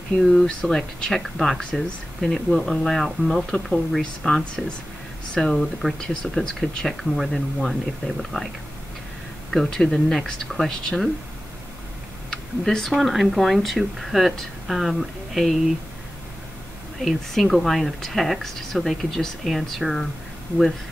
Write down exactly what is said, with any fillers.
If you select check boxes, then it will allow multiple responses, so the participants could check more than one if they would like. Go to the next question. This one I'm going to put um, a, a single line of text, so they could just answer with